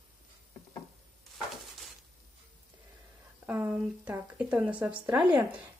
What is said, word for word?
Так, это у нас Австралия.